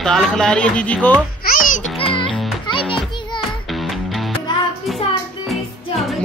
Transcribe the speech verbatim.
दाल खिला रही है दीदी को। हाय दीदी को, हाय दीदी को। आपके साथ